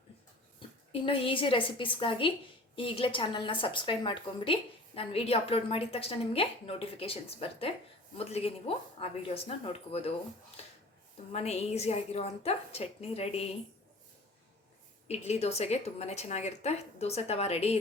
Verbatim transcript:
ಇನ್ನು ಈಸಿ ರೆಸಿಪೀಸ್ಗಾಗಿ ಈಗಲೇ ಚಾನಲ್ನ ಸಬ್ಸ್ಕ್ರೈಬ್ ಮಾಡ್ಕೊಂಬಿಡಿ. ನಾನು ವಿಡಿಯೋ ಅಪ್ಲೋಡ್ ಮಾಡಿದ ತಕ್ಷಣ ನಿಮಗೆ ನೋಟಿಫಿಕೇಷನ್ಸ್ ಬರುತ್ತೆ. ಮೊದಲಿಗೆ ನೀವು ಆ ವಿಡಿಯೋಸ್ನ ನೋಡ್ಕೋಬೋದು. ತುಂಬಾ ಈಸಿಯಾಗಿರುವಂಥ ಚಟ್ನಿ ರೆಡಿ. ಇಡ್ಲಿ ದೋಸೆಗೆ ತುಂಬಾ ಚೆನ್ನಾಗಿರುತ್ತೆ. ದೋಸೆ ತವಾ ರೆಡಿ